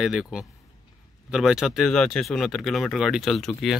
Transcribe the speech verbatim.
ये देखो मतलब भाई छत्तीस हज़ार छः सौ उनहत्तर किलोमीटर गाड़ी चल चुकी है।